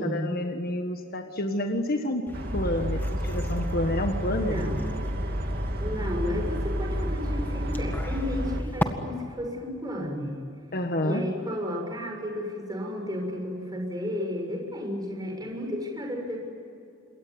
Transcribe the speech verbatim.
Fazendo meio os tativos, mas eu não sei se é um planner. Se tivesse um planner, é um planner? Não, mas você pode fazer tem gente que faz como se fosse um planner. Uhum. E aí coloca, ah, o que eu fiz ontem, o que eu vou fazer, depende, né? É muito de cada